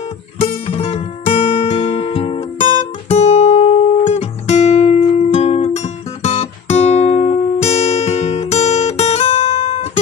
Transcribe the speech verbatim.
(no speech)